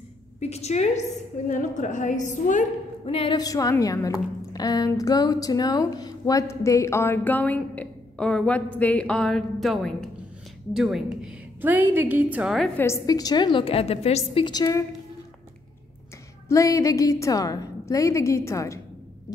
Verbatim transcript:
pictures. بدنا نقرأ هاي الصور ونعرف شو عم يعملوا and go to know what they are going or what they are doing doing play the guitar. First picture, look at the first picture. Play the guitar. Play the guitar.